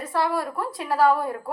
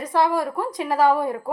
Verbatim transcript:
பெருசாகவும் இருக்கும், சின்னதாகவும் இருக்கும்.